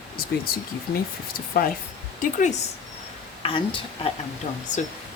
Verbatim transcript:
is going to give me fifty-five degrees, and I am done. So